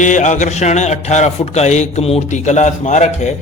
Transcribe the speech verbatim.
ये आकर्षण अठारह फुट का एक मूर्ति कला स्मारक है।